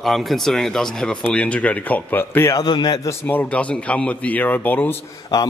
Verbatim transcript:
um, considering it doesn't have a fully integrated cockpit. But yeah, other than that, this model doesn't come with the aero bottles. Um,